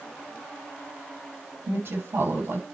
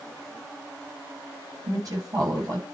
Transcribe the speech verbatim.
Need to follow like